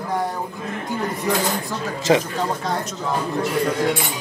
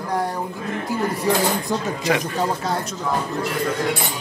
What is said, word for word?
È un diminutivo di Fiorenzo perché certo. Giocavo a calcio da